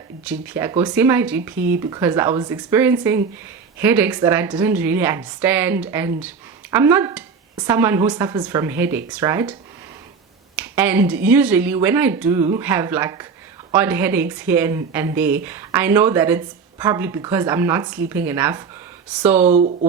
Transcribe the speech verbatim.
G P. I go see my G P because I was experiencing headaches that I didn't really understand, and I'm not someone who suffers from headaches, right? And usually when I do have like odd headaches here and, and there, I know that it's probably because I'm not sleeping enough. So